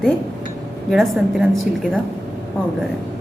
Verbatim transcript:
ਤੇ ਜਿਹੜਾ ਸੰਤਰਿਆਂ ਦੇ ਛਿਲਕੇ ਦਾ ਪਾਊਡਰ ਹੈ।